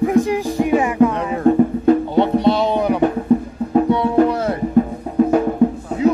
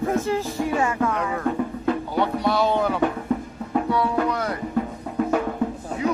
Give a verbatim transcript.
Piece of shit, that guy. I left my oil in him. Go away.